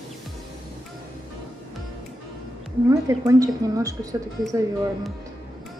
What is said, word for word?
Ну, этот кончик немножко все-таки завернут.